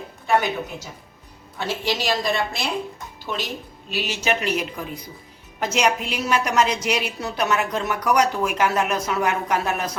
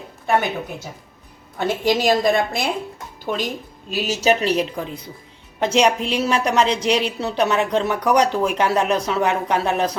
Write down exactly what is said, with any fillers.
Tomato ketchup અને એની અંદર આપણે થોડી લીલી ચટણી એડ કરીશું. પછી આ ફિલિંગમાં તમારે જે રીતનું તમારા ઘરમાં ખવાતું હોય, કાંદા લસણવાળું, કાંદા લસણ